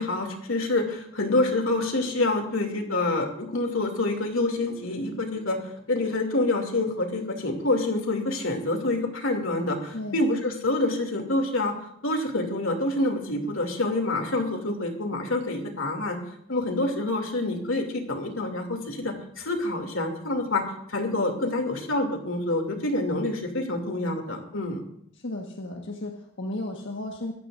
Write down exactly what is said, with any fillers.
好，其实是很多时候是需要对这个工作做一个优先级，一个这个根据它的重要性和这个紧迫性做一个选择，做一个判断的，并不是所有的事情都需要都是很重要，都是那么急迫的，需要你马上做出回复，马上给一个答案。那么很多时候是你可以去等一等，然后仔细的思考一下，这样的话才能够更加有效率的工作。我觉得这点能力是非常重要的。嗯。是的，是的，就是我们有时候是